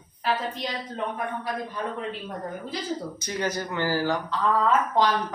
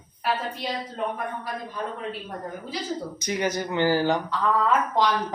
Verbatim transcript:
কাঁচা পেঁয়াজ লঙ্কা টঙ্কা দিয়ে ভালো করে ডিম ভাজা হবে, বুঝেছো তো? ঠিক আছে, মেনে নিলাম। আর পান